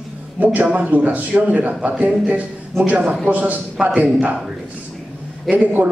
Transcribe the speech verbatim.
mucha más duración de las patentes, muchas más cosas patentables. El